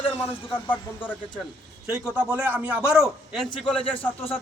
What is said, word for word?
মানুষ দোকানপাট বন্ধ রেখেছেন। সেই কথা বলে আমি আবারও এনসি কলেজের ছাত্রছাত্রী